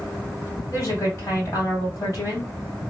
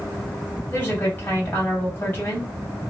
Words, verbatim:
There's a good, kind, honorable clergyman.